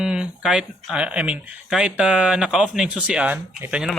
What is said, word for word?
kahit, uh, I mean, kahit uh, naka-off na yung susian, kita nyo naman,